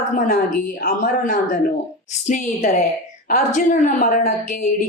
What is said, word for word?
ಆತ್ಮನಾಗಿ ಅಮರನಾದನು. ಸ್ನೇಹಿತರೆ, ಅರ್ಜುನನ ಮರಣಕ್ಕೆ ಇಡೀ